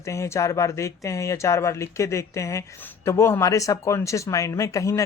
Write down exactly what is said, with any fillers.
हैं, चार बार देखते हैं या चार बार लिख के देखते हैं, तो वो हमारे सबकॉन्शियस माइंड में कहीं ना